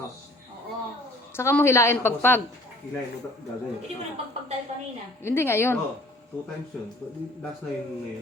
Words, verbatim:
Oo. Saka mo hilain pagpag. Hilain mo gagawin. Hindi mo na pagpag dahil kanina. Hindi ngayon. Oo. Two times yun. Last na yun.